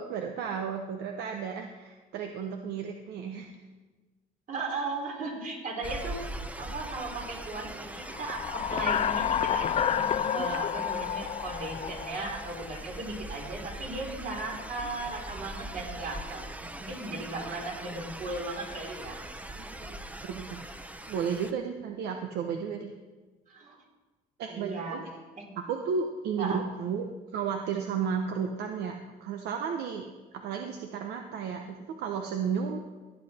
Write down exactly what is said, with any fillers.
Baru tahu aku ternyata ada trik untuk ngiritnya. Heeh. Katanya tuh apa kalau pakai kuah ini kita apply ini dikit ya. Eh, apa namanya foundationnya atau bukannya tuh dikit aja, tapi dia bisa rata rata banget dan nggak mungkin jadi nggak meledak ngedempul banget kayak gitu ya. Boleh juga sih, nanti aku coba juga deh. Eh, banyak Iya. banget. Eh, Aku tuh ini heeh. aku khawatir sama kerutan ya. Kalau soalnya kan di apalagi di sekitar mata ya. Itu tuh kalau senyum